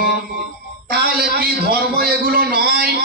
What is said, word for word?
তাহলে কি ধর্ম এগুলো নয়?